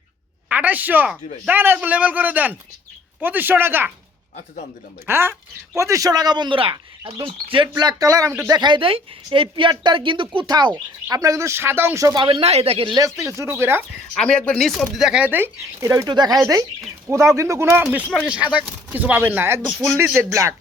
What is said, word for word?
আঠাশশো দেন, লেভেল করে দেন পঁচিশশো টাকা। আচ্ছা দাম দিলাম ভাই। হ্যাঁ পঁচিশশো টাকা বন্ধুরা, একদম জেড ব্ল্যাক কালার। আমি একটু দেখাই দেই, এই পেয়ারটার কিন্তু কোথাও আপনারা কিন্তু সাদা অংশ পাবেন না। এই দেখেন লেস থেকে শুরু করে আমি একবার নিচ অবধি দেখাই দেই, এটা একটু দেখাই দেই, কোথাও কিন্তু কোনো মিসমার্কে সাদা কিছু পাবেন না, একদম ফুললি জেড ব্ল্যাক।